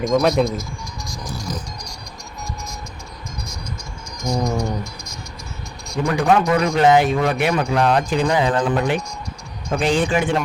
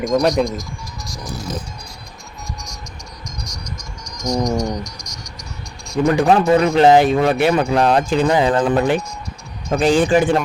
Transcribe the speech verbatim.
ஒரு மாதிரி தெரியுது. இது மட்டுக்கான பொருட்களை இவ்வளோ கேம் இருக்கலாம் ஆச்சரியம் தான் நண்பர்களே. ஓகே, இதுக்கு அடுத்து நம்ம